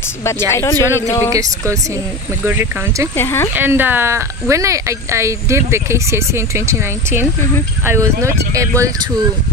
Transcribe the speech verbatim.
but yeah, I don't it's really one of know. the biggest schools in Migori County. Uh-huh. And uh, when I, I, I did the K C S E in twenty nineteen, mm-hmm. I was not able to